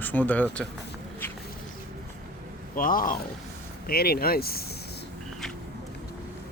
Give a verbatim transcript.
সুন্দর দেখা যাচ্ছে। Wow, very nice.